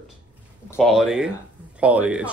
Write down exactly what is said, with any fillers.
Quality, quality. It's